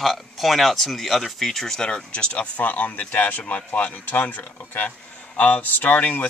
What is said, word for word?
point out some of the other features that are just up front on the dash of my Platinum Tundra, okay? Uh, starting with